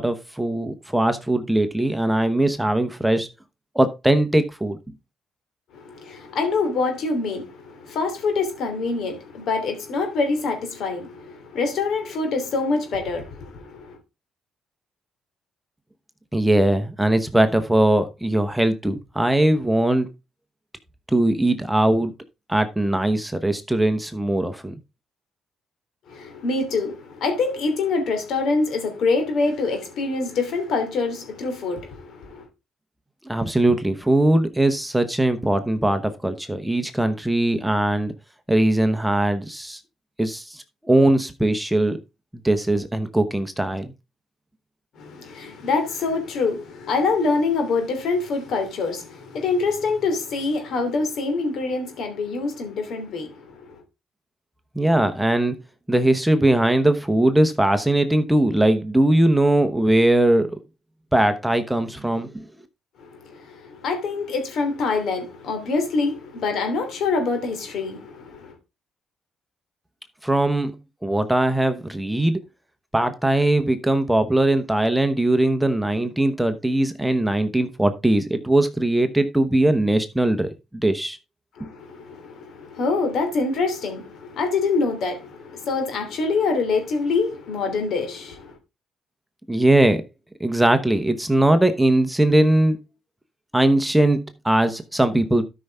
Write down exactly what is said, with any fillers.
of food, fast food lately, and I miss having fresh, authentic food. I know what you mean. Fast food is convenient, but it's not very satisfying. Restaurant food is so much better. Yeah, and it's better for your health too. I want to eat out at nice restaurants more often. Me too. I think eating at restaurants is a great way to experience different cultures through food. Absolutely. Food is such an important part of culture. Each country and region has its own special dishes and cooking style. That's so true. I love learning about different food cultures. It's interesting to see how those same ingredients can be used in different ways. Yeah, and the history behind the food is fascinating too. Like, do you know where pad thai comes from? I think it's from Thailand, obviously, but I'm not sure about the history. From what I have read, pad thai became popular in Thailand during the nineteen thirties and nineteen forties. It was created to be a national dri- dish. Oh, that's interesting. I didn't know that. So it's actually a relatively modern dish. Yeah, exactly. It's not an incident ancient as some people